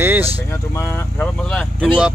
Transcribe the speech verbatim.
Kayaknya cuma berapa masalah? dua